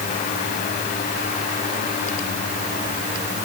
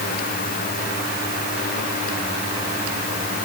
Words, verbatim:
(no speech)